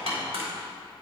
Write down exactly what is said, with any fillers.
(no speech)